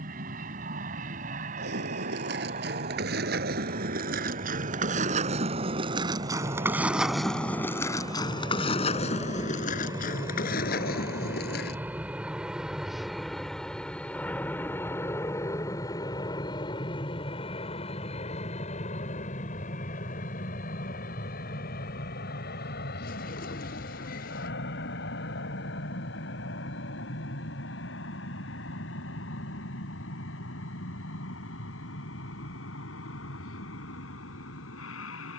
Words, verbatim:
(no speech)